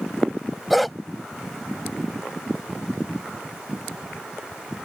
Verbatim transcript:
(no speech)